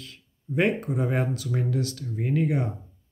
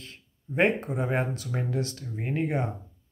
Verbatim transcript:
weg oder werden zumindest weniger.